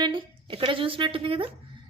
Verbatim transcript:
చూడండి ఎక్కడ చూసినట్టుంది కదా.